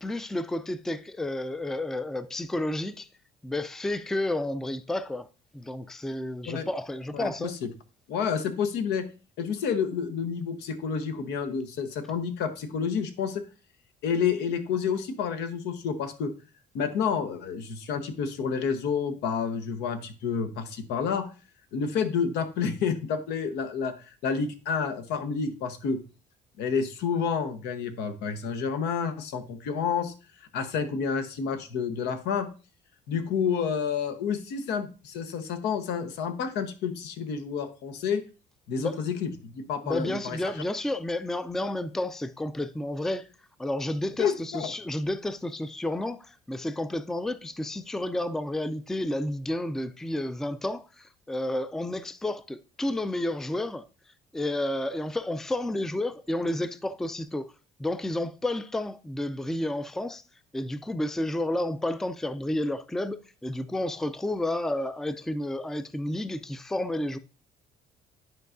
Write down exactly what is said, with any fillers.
plus le côté tech, euh, euh, euh, psychologique ben, fait qu'on ne brille pas, quoi. Donc, c'est, je, ouais. pense, enfin, je ouais, pense. C'est possible. Ouais, c'est possible. Et, et tu sais, le, le, le niveau psychologique ou bien le, cet handicap psychologique, je pense, elle est, elle est causée aussi par les réseaux sociaux. Parce que maintenant, je suis un petit peu sur les réseaux, bah, je vois un petit peu par-ci, par-là. Le fait d'appeler d'appeler la, la, la Ligue un Farm League parce qu'elle est souvent gagnée par le Paris Saint-Germain, sans concurrence, à cinq ou bien à six matchs de, de la fin. Du coup, euh, aussi, ça, ça, ça, ça, ça impacte un petit peu le psychique des joueurs français, des autres équipes. Je ne dis pas par bah bien, bien, bien sûr, mais, mais, mais en même temps, c'est complètement vrai. Alors, je déteste, ce, je déteste ce surnom, mais c'est complètement vrai, puisque si tu regardes en réalité la Ligue un depuis vingt ans, euh, on exporte tous nos meilleurs joueurs, et, euh, et en fait, on forme les joueurs et on les exporte aussitôt. Donc, ils n'ont pas le temps de briller en France. Et du coup, ben, ces joueurs-là n'ont pas le temps de faire briller leur club. Et du coup, on se retrouve à, à, être, une, à être une ligue qui forme les joueurs.